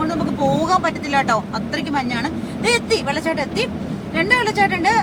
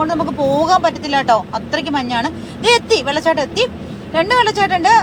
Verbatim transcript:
കൊണ്ട് നമുക്ക് പോകാൻ പറ്റത്തില്ല കേട്ടോ, അത്രയ്ക്ക് മഞ്ഞാണ്. ഇത് എത്തി, വെള്ളച്ചാട്ടം എത്തി. രണ്ട് വെള്ളച്ചാട്ടമുണ്ട്.